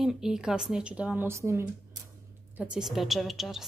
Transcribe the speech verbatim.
i kasnije ću da vam usnimim kad se ispeče večeras.